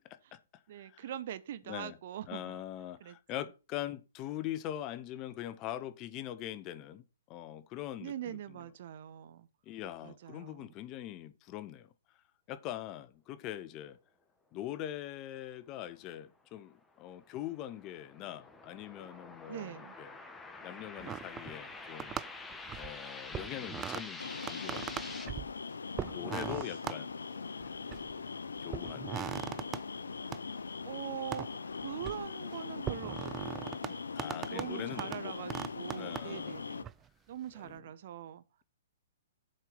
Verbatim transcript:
네. 그런 배틀도 네. 하고 아 그랬죠. 약간 둘이서 앉으면 그냥 바로 begin again 되는 어 그런 네네네. 느낌이군요. 맞아요. 이야 그런 부분 맞아요. 굉장히 부럽네요. 약간 그렇게 이제 노래가 이제 좀 어 교우 관계나 아니면은 뭐 네. 이렇게 남녀 간의 사이에 좀 어 영향을 미쳤는지도 궁금하거든요. 노래로 약간 이렇게 교우하는. 어 그런 거는 별로 없었던 것 같아요. 아 그냥 너무 노래는 잘 알아 노래고. 가지고 아. 네네네. 너무 잘 어. 알아서